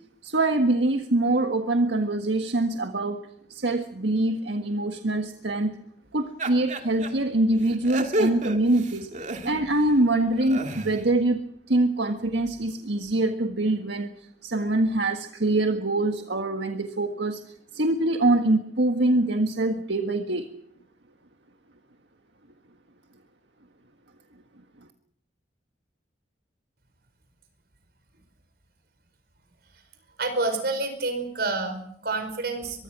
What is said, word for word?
So I believe more open conversations about self belief and emotional strength could create healthier individuals and communities. And I am wondering whether you think confidence is easier to build when someone has clear goals or when they focus simply on improving themselves day by day. I personally think uh, confidence